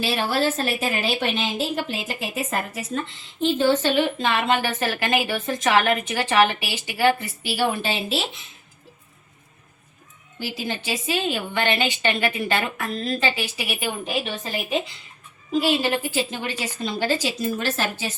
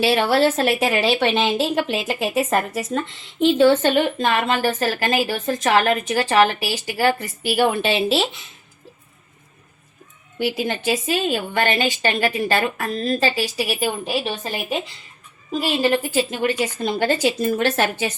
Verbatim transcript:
రవ్వ దోశలు అయితే రెడీ అయిపోయినాయండి. ఇంకా ప్లేట్లకి అయితే సర్వ్ చేసిన. ఈ దోశలు నార్మల్ దోశల కన్నా ఈ దోశలు చాలా రుచిగా చాలా టేస్టీగా క్రిస్పీగా ఉంటాయండి. వీటిని వచ్చేసి ఎవరైనా ఇష్టంగా తింటారు, అంత టేస్టీగా అయితే ఉంటాయి దోశలు అయితే. ఇంకా ఇందులోకి చట్నీ కూడా చేసుకున్నాం కదా, చట్నీని కూడా సర్వ్ చేస్తాం.